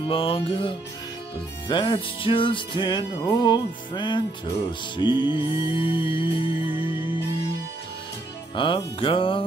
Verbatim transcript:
longer, but that's just an old fantasy. I've got